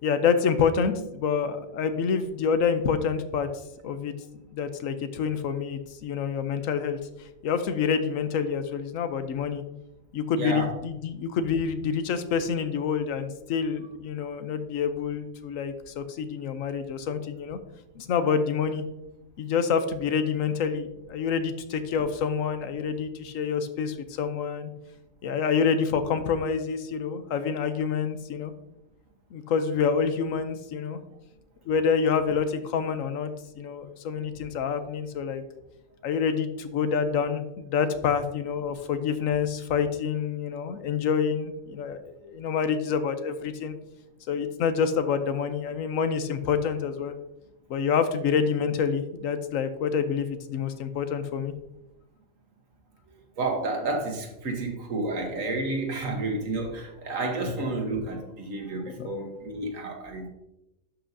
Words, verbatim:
Yeah, that's important. But I believe the other important parts of it, that's like a twin for me, it's, you know, your mental health. You have to be ready mentally as well. It's not about the money. You could be Yeah. ri- the, the- you could be the richest person in the world and still, you know, not be able to like succeed in your marriage or something. You know, it's not about the money. You just have to be ready mentally. Are you ready to take care of someone? Are you ready to share your space with someone? Yeah, are you ready for compromises? You know, having arguments. You know, because we are all humans, you know, whether you have a lot in common or not, you know, so many things are happening. So like, are you ready to go that down that path, you know, of forgiveness, fighting, you know, enjoying, you know, you know, marriage is about everything. So it's not just about the money. I mean, money is important as well, but you have to be ready mentally. That's like what I believe it's the most important for me. Wow, that, that is pretty cool. I, I really agree with you. You know, I just want to look at behavior before me. I, I